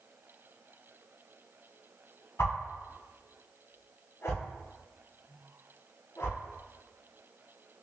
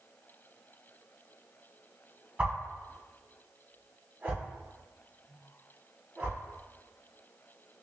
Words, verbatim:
(no speech)